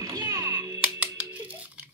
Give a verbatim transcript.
Yeah.